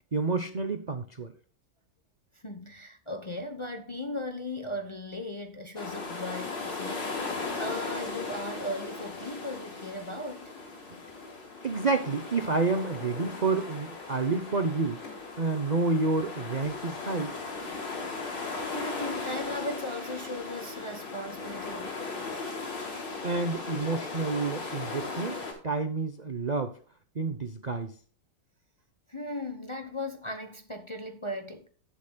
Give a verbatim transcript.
Emotionally punctual. Okay, but being early or late shows you priorities. Uh, you are early for people you care about. Exactly. If I am ready for early for you, uh, know your rank is high. Time habits also shows us responsibility. And emotional investment. Time is love in disguise. Hmm, that was unexpectedly poetic.